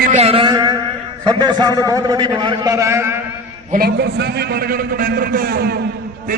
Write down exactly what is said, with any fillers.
ਸੰਧੂ ਸਾਹਿਬ ਨੂੰ ਬਹੁਤ ਵੱਡੀ ਮੁਬਾਰਕਬਾਦ ਹੈ। ਗੁਲਾਬਰ ਸਾਹਿਬ ਵੀ ਮਨਗੜ ਕਮੈਂਟਰ ਤੋਂ